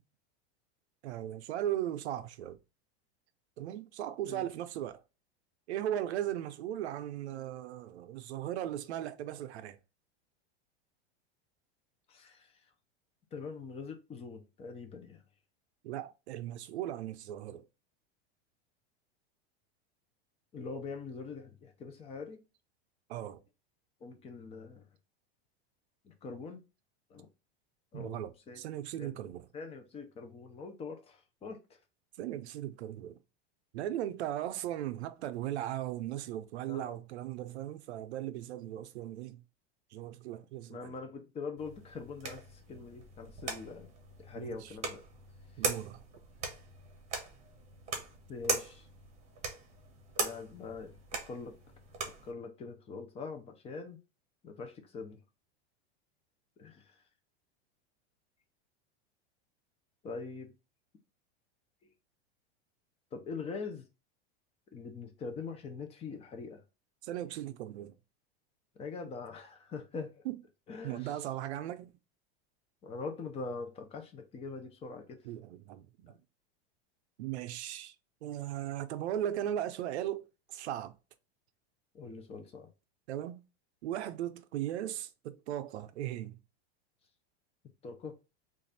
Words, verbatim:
آه، سؤال صعب شوية. تمام، صعب وسهل مم. في نفس الوقت. ايه هو الغاز المسؤول عن آه، الظاهرة اللي اسمها الاحتباس الحراري؟ تمام، غاز الأوزون تقريبا يعني. لا، المسؤول عن الظاهرة. اللي هو بيعمل ذرة الاحتباس الحراري. اه. ممكن آه، الكربون. أو أو غلط، ثاني ثاني اكسيد ثاني الكربون. ثاني أكسيد الكربون، ما قلت برضه. قلت. ثاني اكسيد الكربون. لان انت اصلا حتى الولعة والناس اللي بتولع اه، والكلام ده فاهم، فده اللي بيسبب اصلا ايه؟ ظاهرة الاحتباس ما, ما الحراري. أنا كنت برضه قلت الكربون ده نفس الكلمة دي، نفس ال- الحريقة ماشي، والكلام ده. دورة. ماشي. قاعد بقى أفكر لك أفكر لك كده في سؤال صعب عشان ما ينفعش تكسبني. طيب. طب إيه الغاز اللي بنستخدمه عشان نطفي الحريقة؟ ثاني اكسيد الكربون. يا جدع. ده اصعب حاجة عندك؟ أنا قلت ما تتوقعش إنك تجيبها دي بسرعة كده. لا لا لا. ماشي، آه طب هقول لك انا بقى سؤال صعب. قول لي سؤال صعب. تمام. وحدة قياس الطاقة ايه هي؟ الطاقة.